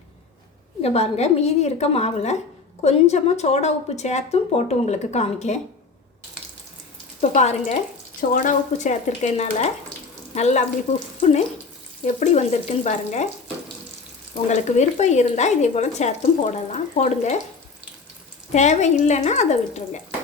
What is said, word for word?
இங்கே பாருங்கள், மீதி இருக்க மாவில் கொஞ்சமாக சோடா உப்பு சேர்த்தும் போட்டு உங்களுக்கு காமிக்கேன். இப்போ பாருங்கள், சோடா உப்பு சேர்த்துருக்கனால நல்லா அப்படி உப்புன்னு எப்படி வந்திருக்குன்னு பாருங்கள். உங்களுக்கு விருப்பம் இருந்தால் இதே போல் சேர்த்தும் போடலாம், போடுங்க. தேவை இல்லைன்னா அதை விட்டுருங்க.